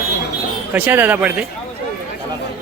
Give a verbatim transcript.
कशा दादा पडते